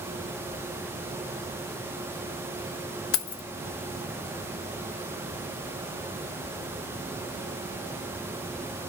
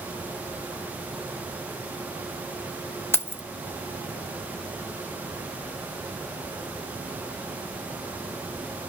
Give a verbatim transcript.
(no speech)